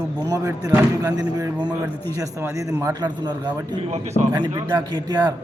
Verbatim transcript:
బొమ్మ పెడితే రాజీవ్ గాంధీని బొమ్మ పెడితే తీసేస్తాం అది ఇది మాట్లాడుతున్నారు కాబట్టి కానీ బిడ్డ కేటీఆర్